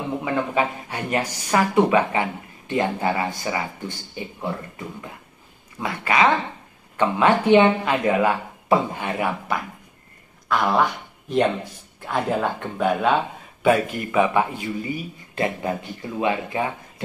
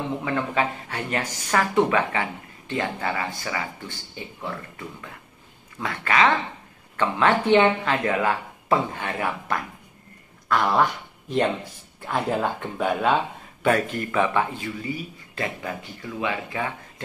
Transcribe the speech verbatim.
menemukan hanya satu bahkan di antara seratus ekor domba. Maka kematian adalah pengharapan. Allah yang adalah gembala bagi Bapak Yuli dan bagi keluarga